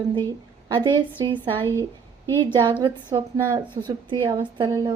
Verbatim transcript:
ఉంది. అదే శ్రీ సాయి. ఈ జాగ్రత్త స్వప్న సుషుప్తి అవస్థలలో